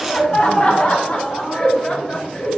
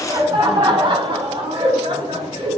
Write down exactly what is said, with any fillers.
(no speech)